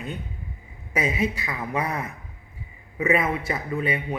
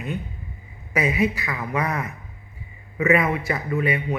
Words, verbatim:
แต่ให้ถามว่าเราจะดูแลหัว